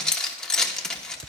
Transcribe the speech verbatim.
(no speech)